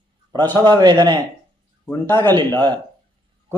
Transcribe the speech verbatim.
ಪ್ರಸವ ವೇದನೆ ಉಂಟಾಗಲಿಲ್ಲ.